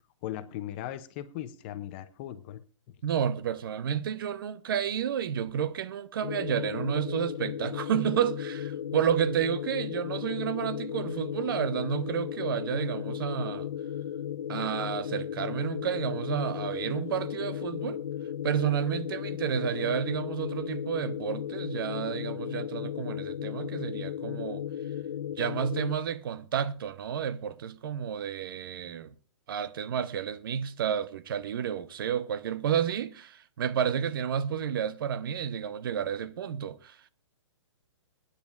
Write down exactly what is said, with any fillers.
¿O la primera vez que fuiste a mirar fútbol? No, personalmente yo nunca he ido y yo creo que nunca me hallaré en uno de estos espectáculos. Por lo que te digo que yo no soy un gran fanático del fútbol, la verdad no creo que vaya, digamos, a, a acercarme nunca, digamos, a, a ver un partido de fútbol. Personalmente me interesaría ver, digamos, otro tipo de deportes, ya, digamos, ya entrando como en ese tema, que sería como ya más temas de contacto, ¿no? Deportes como de artes marciales mixtas, lucha libre, boxeo, cualquier cosa así, me parece que tiene más posibilidades para mí de, digamos, llegar a ese punto.